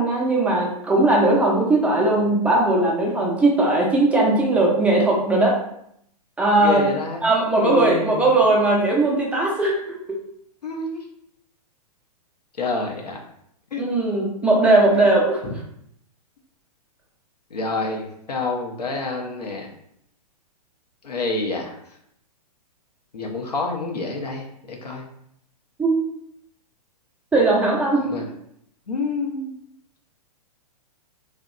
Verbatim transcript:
Nhưng mà cũng là nữ thần của trí tuệ luôn. Bả vừa là nữ thần trí tuệ, chiến tranh, chiến lược, nghệ thuật rồi đó. À, à, một con người một con người mà kiểu multitask. Trời ạ. Ừ, một đều một đều. Rồi sau tới anh nè. Ây da. Giờ muốn khó hay muốn dễ đây để coi. Tùy lòng hảo tâm.